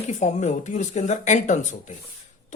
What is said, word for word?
की फॉर्म में होती है और उसके अंदर एन टर्न्स होते हैं।